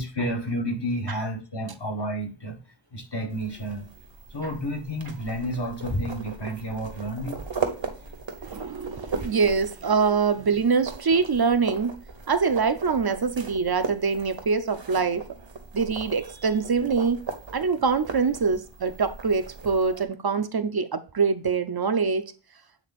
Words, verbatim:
Fluidity helps them avoid uh, stagnation. So, do you think millennials also think differently about learning? Yes, uh, billionaires treat learning as a lifelong necessity rather than a phase of life. They read extensively, attend conferences, uh, talk to experts, and constantly upgrade their knowledge.